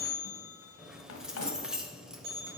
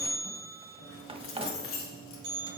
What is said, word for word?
(no speech)